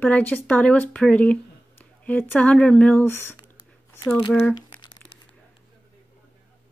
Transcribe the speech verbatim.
but I just thought it was pretty. It's one hundred mils silver.